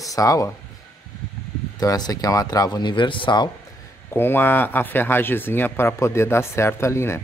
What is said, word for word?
Ó. Então essa aqui é uma trava universal com a, a ferragemzinha para poder dar certo ali, né?